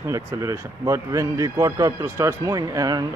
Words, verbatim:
acceleration. But when the quadcopter starts moving and